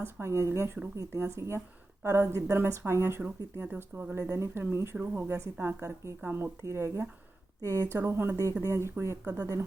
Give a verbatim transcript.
ਸਫਾਈਆਂ ਜਿਹੜੀਆਂ ਸ਼ੁਰੂ ਕੀਤੀਆਂ ਸੀਗੀਆਂ, ਪਰ ਜਿੱਦਣ ਮੈਂ ਸਫਾਈਆਂ ਸ਼ੁਰੂ ਕੀਤੀਆਂ ਤੇ ਉਸ ਤੋਂ ਅਗਲੇ ਦਿਨ ਹੀ ਫਿਰ ਮੀਂਹ ਸ਼ੁਰੂ ਹੋ ਗਿਆ ਸੀ, ਤਾਂ ਕਰਕੇ ਕੰਮ ਉੱਥੇ ਹੀ ਰਹਿ ਗਿਆ। ਤੇ ਚਲੋ ਹੁਣ ਦੇਖਦੇ ਹਾਂ ਜੀ, ਕੋਈ ਇੱਕ ਅੱਧਾ ਦਿਨ